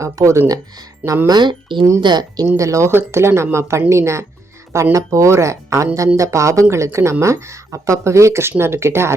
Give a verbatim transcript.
போதுங்க. நம்ம இந்த இந்த லோகத்தில் நம்ம பண்ணின பண்ண போகிற அந்தந்த பாவங்களுக்கு நம்ம அப்பப்பவே கிருஷ்ணர்கிட்ட